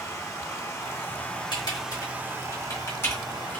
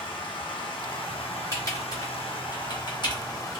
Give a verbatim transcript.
(no speech)